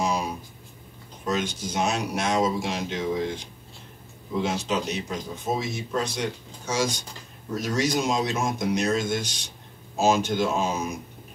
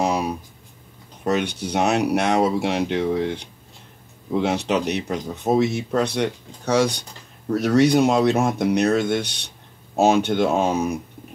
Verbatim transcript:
Um, for this design, now what we're going to do is we're going to start the heat press. Before we heat press it, because the reason why we don't have to mirror this onto the um